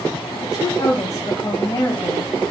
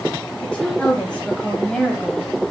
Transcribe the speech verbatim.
Elements for culinary.